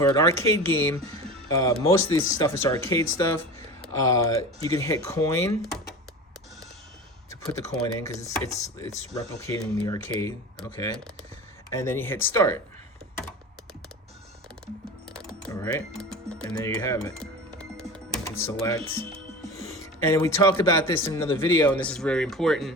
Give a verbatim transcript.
For an arcade game, uh, most of this stuff is arcade stuff. Uh, you can hit coin to put the coin in because it's it's it's replicating the arcade. Okay, and then you hit start. All right, and there you have it. You can select. And we talked about this in another video, and this is very important.